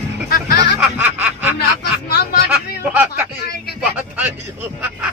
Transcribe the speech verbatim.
Kung napas mama, di mo patay ka. Patay yun.